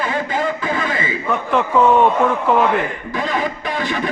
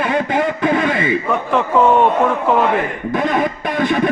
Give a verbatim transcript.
প্রত্যক্ষভাবে প্রত্যক্ষ ও পরোক্ষভাবে গণহত্যার সাথে